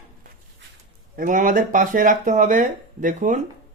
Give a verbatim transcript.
এবং আমাদের পাশে রাখতে হবে, দেখুন